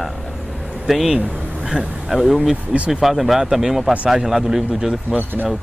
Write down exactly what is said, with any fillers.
Tem, eu me, isso me faz lembrar também uma passagem lá do livro do Joseph Murphy, né?